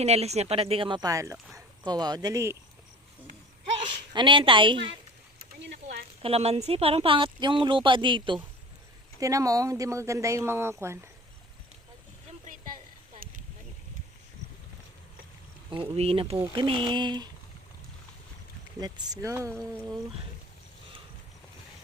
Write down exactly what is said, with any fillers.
Sinelis niya para di ka mapalo. Kawaw, dali. Ano yan, tay? Ano yung nakuha? Kalamansi, parang pangat yung lupa dito. Tingnan mo, oh, hindi magaganda yung mga kwan. Siyempre, uuwi na po kami. Let's go.